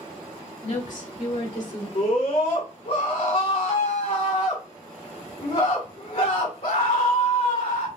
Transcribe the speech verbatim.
Nooks, you are deceived. Oh! Oh! No! No! Ah!